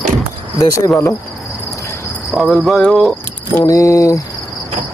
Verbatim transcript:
দেশে ভালো। পাবেল ভাইও উনি